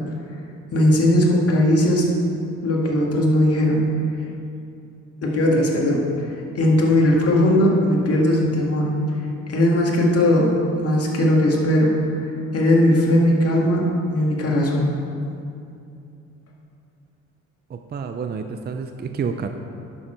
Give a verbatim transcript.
Me enseñas con caricias lo que otros no dijeron, lo que otras, perdón. En tu mirar profundo me pierdo sin temor. Eres más que todo, más que lo que espero. Eres mi fe, mi calma, mi única razón. Opa, bueno, ahí te estás equivocando.